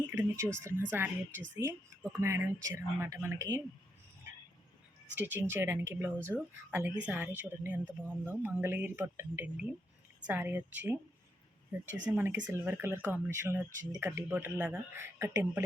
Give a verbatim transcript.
ఇక్కడ మీరు చూస్తున్న సారీ వచ్చేసి ఒక మేడం ఇచ్చారు అనమాట మనకి స్టిచ్చింగ్ చేయడానికి బ్లౌజు. అలాగే సారీ చూడండి ఎంత బాగుందో, మంగళగిరి పట్టు అంటండి సారీ వచ్చి. ఇది వచ్చేసి మనకి సిల్వర్ కలర్ కాంబినేషన్లో వచ్చింది, కడ్డీ బోర్డర్ లాగా. ఇక్కడ టెంపుల్